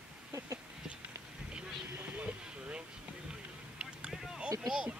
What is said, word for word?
Oh, ball.